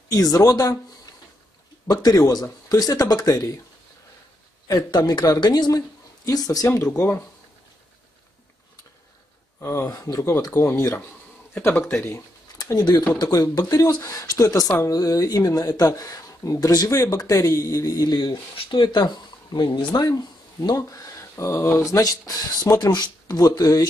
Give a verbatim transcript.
из рода бактериоза. То есть это бактерии. Это микроорганизмы из совсем другого, э, другого такого мира. Это бактерии. Они дают вот такой бактериоз. Что это сам, э, именно? Это дрожжевые бактерии или, или что это? Мы не знаем. Но, э, значит, смотрим, вот, э,